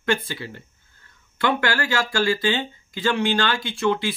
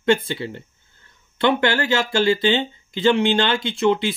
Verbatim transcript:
प्रति सेकंड है। तो हम पहले ज्ञात कर लेते हैं कि जब मीनार की चोटी